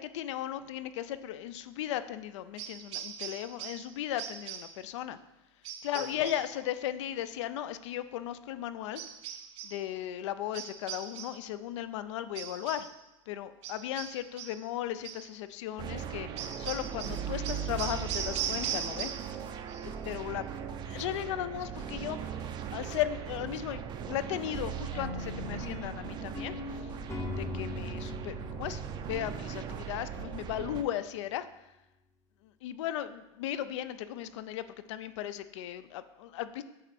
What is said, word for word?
qué tiene o no tiene que hacer, pero en su vida ha atendido, ¿me entiendes? Una, un teléfono, en su vida ha atendido una persona. Claro, y ella se defendía y decía, no, es que yo conozco el manual de labores de cada uno y según el manual voy a evaluar. Pero habían ciertos bemoles, ciertas excepciones que solo cuando tú estás trabajando te das cuenta, ¿no ves? Pero la renegábamos porque yo, al ser el mismo, la he tenido justo antes de que me asciendan a mí también, de que me super, ¿cómo es? Vea mis actividades, me evalúe, así era. Y bueno, me he ido bien, entre comillas, con ella porque también parece que al, al